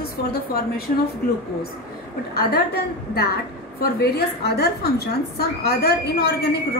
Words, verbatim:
for the formation of glucose. But other than that, for various other functions, some other inorganic